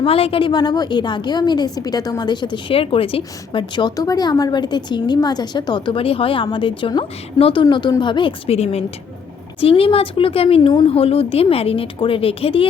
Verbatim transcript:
মালাইকারি বানাবো। এর আগেও আমি রেসিপিটা তোমাদের সাথে শেয়ার করেছি, বাট যতবারই আমার বাড়িতে চিংড়ি মাছ আসে ততবারই হয় আমাদের জন্য নতুন নতুনভাবে এক্সপেরিমেন্ট। চিংড়ি মাছগুলোকে আমি নুন হলুদ দিয়ে ম্যারিনেট করে রেখে দিয়ে